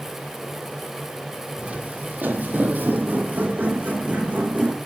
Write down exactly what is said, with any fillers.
(no speech)